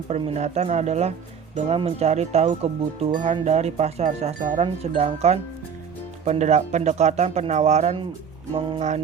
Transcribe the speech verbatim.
Peminatan adalah dengan mencari tahu kebutuhan dari pasar sasaran, sedangkan pendekatan penawaran mengandung